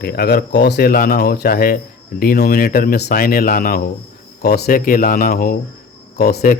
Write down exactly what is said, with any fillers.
अगर cos A लाना हो, चाहे डिनोमिनेटर में साइन ए लाना हो, कॉसेक ए लाना हो, कॉसेक